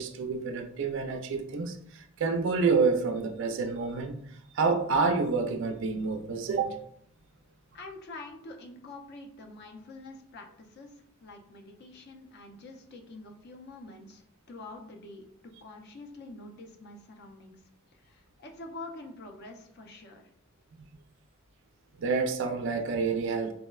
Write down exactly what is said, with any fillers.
to be productive and achieve things can pull you away from the present moment. How are you working on being more present? I'm trying to incorporate the mindfulness practices like meditation and just taking a few moments throughout the day to consciously notice my surroundings. It's a work in progress for sure. That sounds like a really help